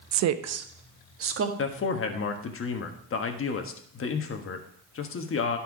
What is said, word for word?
six. Sculpt. That forehead marked the dreamer, the idealist, the introvert, just as the